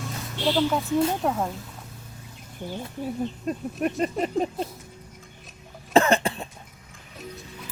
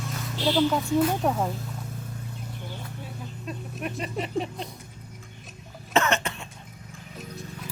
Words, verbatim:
এরকম কাছে নিলে তো হয়।